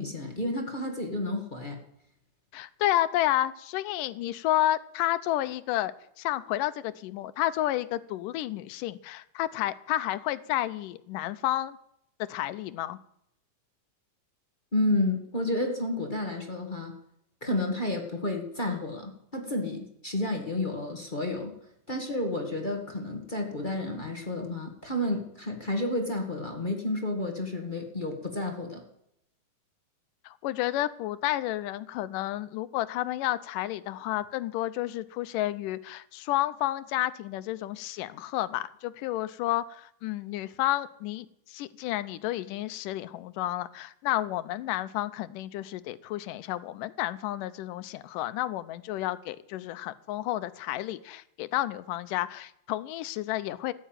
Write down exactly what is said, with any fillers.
性，因为他靠他自己就能活呀。对啊，对啊，所以你说她作为一个，像回到这个题目，她作为一个独立女性，她才她还会在意男方的彩礼吗？嗯，我觉得从古代来说的话，可能他也不会在乎了，他自己实际上已经有了所有。但是我觉得，可能在古代人来说的话，他们还还是会在乎的吧。我没听说过就是没有不在乎的。我觉得古代的人可能，如果他们要彩礼的话，更多就是凸显于双方家庭的这种显赫吧。就譬如说，嗯，女方你既既然你都已经十里红妆了，那我们男方肯定就是得凸显一下我们男方的这种显赫，那我们就要给就是很丰厚的彩礼给到女方家，同一时的也会